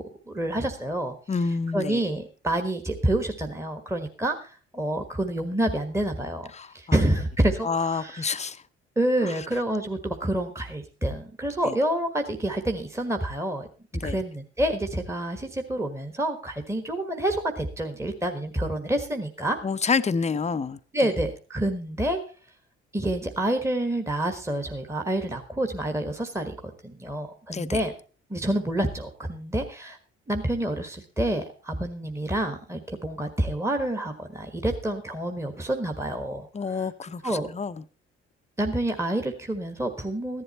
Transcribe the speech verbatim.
를 하셨어요. 음 네. 그러니 많이 이제 배우셨잖아요. 그러니까 어 그거는 용납이 안 되나 봐요. 그래서 아. 아 그러셨네요. 예. 그래 가지고 또 막 그런 갈등 그래서 네네. 여러 가지 이렇게 갈등이 있었나 봐요. 네. 그랬는데 이제 제가 시집을 오면서 갈등이 쪼금은 해소가 됐죠. 이제 일단 왜냐면 결혼을 했으니까. 어 잘 됐네요. 네. 네네. 근데 이게 이제 아이를 낳았어요 저희가. 아이를 낳고 지금 아이가 여섯 살이거든요. 네네. 근데 이제 저는 몰랐죠. 근데 남편이 어렸을 때 아버님이랑 이렇게 뭔가 대화를 하거나 이랬던 경험이 없었나 봐요. 어 그래서 그러세요? 남편이 아이를 키우면서 부모